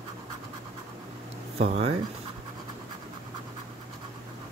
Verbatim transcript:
five,